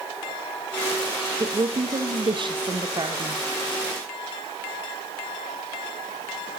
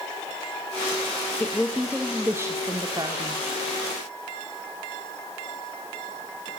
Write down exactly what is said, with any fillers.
It will be delicious in the garden.